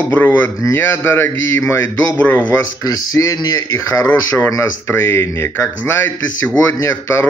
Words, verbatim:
Доброго дня, дорогие мои, доброго воскресенья и хорошего настроения. Как знаете, сегодня второе